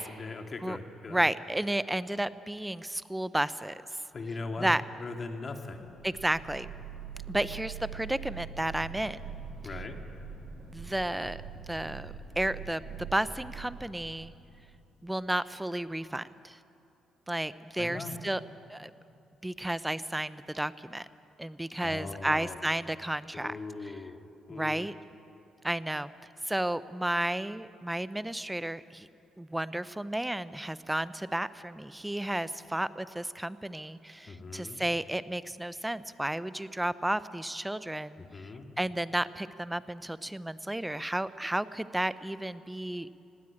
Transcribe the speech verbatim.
Okay, okay, R good, good. right, and it ended up being school buses But you know what? that Better than nothing. Exactly. But here's the predicament that I'm in. Right. The the air the the busing company will not fully refund. Like, Why they're not? still uh, because I signed the document and because I Oh. signed a contract, Ooh, right? ooh. I know. So, my my administrator, he wonderful man, has gone to bat for me. He has fought with this company to Mhm. say, "It makes no sense. Why would you drop off these children Mhm. and then not pick them up until two months later? How how could that even be"